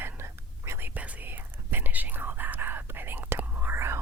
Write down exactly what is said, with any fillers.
been really busy finishing all that up. I think tomorrow